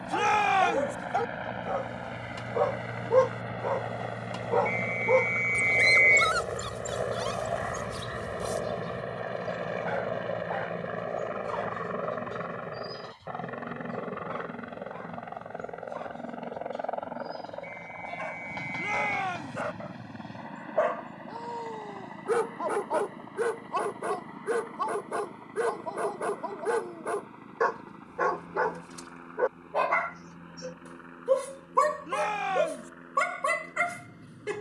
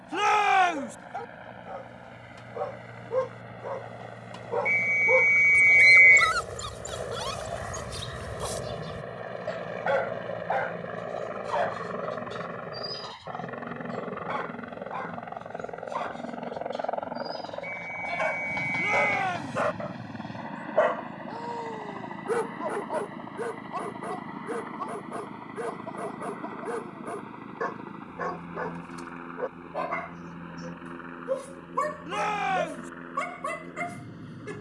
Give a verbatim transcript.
Close!